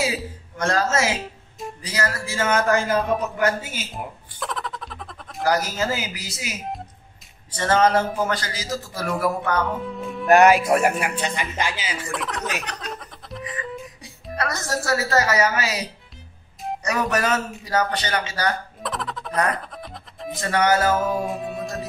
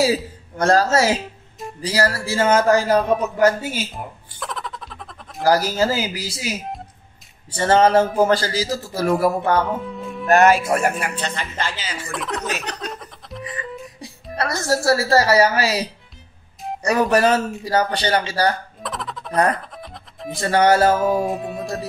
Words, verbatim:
eh. Wala nga eh. Hindi nga, hindi na nga tayo nakakapag-banding eh. Oh. Laging ano eh, busy. Isa na nga lang pumasyal dito, tutulugan mo pa ako. Wala, ikaw lang nang sasalita niya. Ang kulit mo eh. Ano sa salita? Kaya nga eh. Ayaw mo ba nun, pinapasyalan kita? Ha? Isa na nga lang ako pumunta dito.